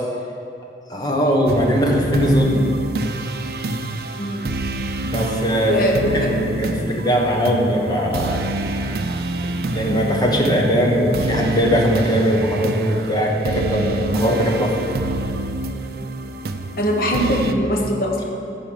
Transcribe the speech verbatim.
اه وبعدين دخل في فيلم ظلم بس كان في الابداع معاهم لما يعني ما دخلش الاعلام وفي حد تاني دخل مكانه وحضرتك بتاعك كان الموضوع ده كان لطيف. انا بحب الممثل ده اصلا